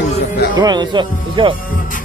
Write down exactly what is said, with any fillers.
Come on, let's go. Let's go.